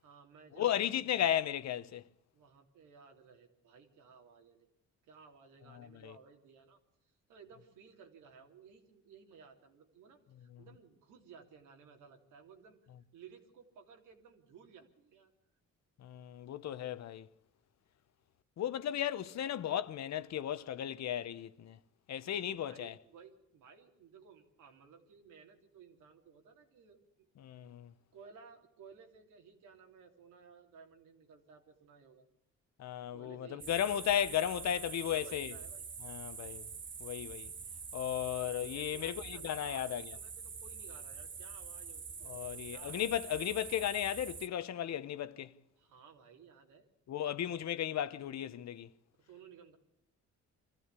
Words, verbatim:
हाँ, मैं वो अरिजीत ने गाया मेरे ख्याल से। वहाँ पे याद रहे भाई, क्या आवाज़ है, क्या आवाज़ है गाने में, आवाज़ दिया ना तो एकदम फील करके गाया वो, यही यही मज़ा आता है। मतलब वो ना एकदम घुस जाते हैं गाने में, ऐसा लगता है वो एकदम लिरिक्स को पकड़ के एकदम झूल जाती है यार। वो तो है भाई, वो मतलब यार उसने ना बहुत मेहनत की, बहुत स्ट्रगल किया है अरिजीत ने, ऐसे ही नहीं पहुंचा है भाई। भाई देखो मतलब कि मेहनत ही तो इंसान को होता है ना कि कोयला, कोयले से ही क्या नाम है, सोना डायमंड निकलता है, आपने सुना ही होगा। हाँ वो मतलब गर्म होता है, गर्म होता है तभी वो ऐसे। हाँ भाई वही वही। और ये मेरे को एक गाना याद आ गया, तो कोई नहीं गा रहा यार, क्या आवाज़ है उसकी। और ये अग्निपथ, अग्निपथ के गाने याद है, ऋतिक रोशन वाली अग्निपथ के? हाँ भाई याद है। वो अभी मुझ में कहीं बाकी थोड़ी है जिंदगी, सोनू निगम का।